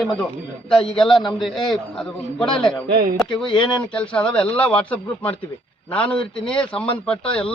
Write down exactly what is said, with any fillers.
ಈಗೆಲ್ಲ ನಮ್ದು ಏ ಅದು ಕೊಡಲ್ಲ ಏನೇನು ಕೆಲಸ ಅದಾವೆ ಎಲ್ಲ ವಾಟ್ಸಪ್ ಗ್ರೂಪ್ ಮಾಡ್ತೀವಿ. ನಾನು ಇರ್ತೀನಿ, ಸಂಬಂಧಪಟ್ಟ ಎಲ್ಲ